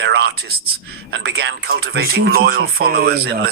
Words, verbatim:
their artists and began cultivating loyal followers in